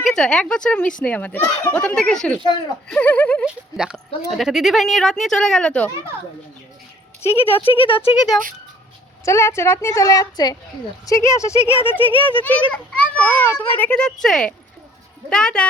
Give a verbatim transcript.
এক বছর মিস নেই আমাদের, প্রথম থেকে শুরু। দেখো দেখো দিদি ভাই নিয়ে রথ নিয়ে চলে গেল তো। চিকি যাও চিকি যাও চিকি যাও, চলে যাচ্ছে রথ নিয়ে চলে যাচ্ছে। চিকি আসো চিকি আছে চিকি আছে চিকি, ও তোমায় রেখে যাচ্ছে। টাটা।